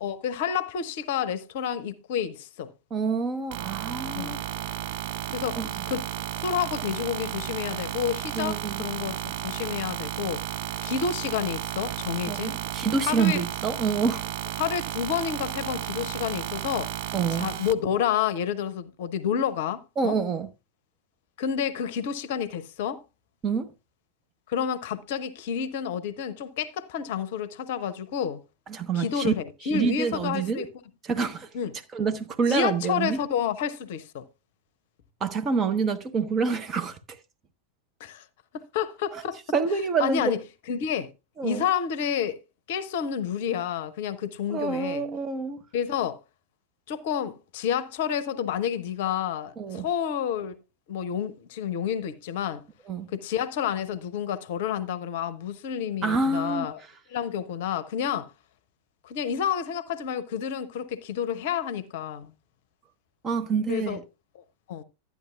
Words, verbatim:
어, 그 한라 표시가 레스토랑 입구에 있어. 어, 아, 그래서 그 술하고 돼지고기 조심해야 되고 히잡 음, 그런 거 조심해야 되고 기도 시간이 있어 어, 정해진 기도 시간도 하루에 있어? 어, 하루에 두 번인가 세 번 기도 시간이 있어서 어, 자, 뭐 너랑 예를 들어서 어디 놀러 가, 어, 어? 어, 근데 그 기도 시간이 됐어? 응? 그러면 갑자기 길이든 어디든 좀 깨끗한 장소를 찾아가지고 아, 잠깐만, 기도를 길, 해. 길 길이든 위에서도 할 수 어디든? 있고, 잠깐만, 응. 잠깐만, 나 좀 곤란한데, 언니? 지하철에서도 할 수도 있어. 아, 잠깐만, 언니, 나 조금 곤란할 것 같아. 지금 아니, 상상해봤는데, 아니, 그게 이 어, 사람들의 깰 수 없는 룰이야. 그냥 그 어, 종교에. 어, 그래서 조금 지하철에서도 만약에 네가 어, 서울 뭐 용, 지금 용인도 있지만 어. 그 지하철 안에서 누군가 절을 한다 그러면 아 아, 무슬림이구나 이슬람교구나 그냥 그냥 이상하게 생각하지 말고 그들은 그렇게 기도를 해야 하니까 아, 근데, 그래서 어